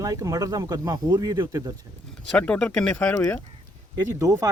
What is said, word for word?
ਇੱਕ ਮਰਡਰ ਦਾ ਮੁਕੱਦਮਾ ਹੋਰ ਵੀ ਇਹਦੇ ਉੱਤੇ ਦਰਜ ਹੈ। ਸਰ ਟੋਟਲ ਕਿੰਨੇ ਫਾਇਰ ਹੋਏ ਆ? ਇਹ ਜੀ ਦੋ